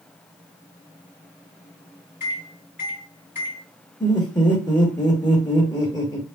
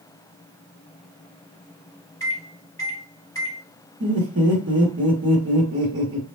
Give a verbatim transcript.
(no speech)